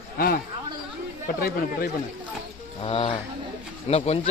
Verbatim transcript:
ஆ இப்போ ட்ரை பண்ணு இப்போ ட்ரை பண்ணு ஆ இன்னும் கொஞ்சம்